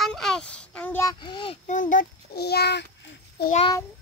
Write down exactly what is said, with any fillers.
kan es yang dia nundut iya iya